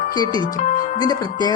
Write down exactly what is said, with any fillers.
കേട്ടിരിക്കും. ഇതിൻ്റെ പ്രത്യേകത